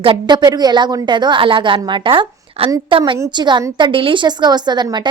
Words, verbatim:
గడ్డ పెరుగు ఎలాగుంటుందో అలాగా అనమాట. అంత మంచిగా అంత డెలిషియస్గా వస్తుంది అనమాట.